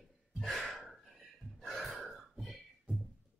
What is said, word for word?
(no speech)